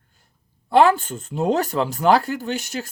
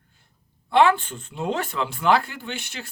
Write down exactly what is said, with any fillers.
Ансус, ну ось вам знак від вищих